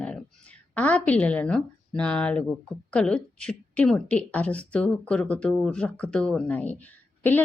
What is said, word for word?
ఆ పిల్లలను నాలుగు కుక్కలు చుట్టుముట్టి అరుస్తూ కొరుకుతూ రక్కుతూ ఉన్నాయి. పిల్లలు